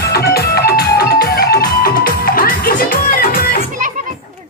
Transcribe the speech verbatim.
(no speech)